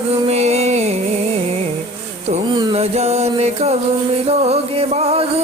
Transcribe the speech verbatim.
में, तुम न जाने कब मिलोगे बाग